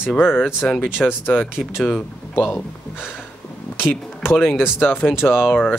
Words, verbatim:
words, and we just uh, keep to well keep pulling this stuff into our